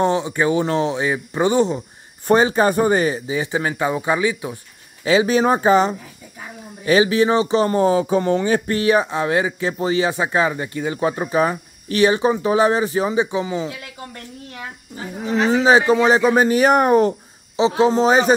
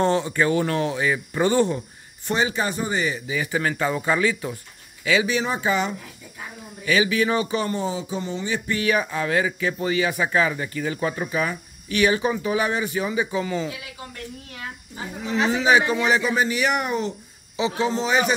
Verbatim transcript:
que uno eh, produjo. Fue el caso de, de este mentado Carlitos. Él vino acá, él vino como, como un espía a ver qué podía sacar de aquí del cuatro K. Y él contó la versión de cómo, que le convenía, de cómo le convenía o, o cómo él se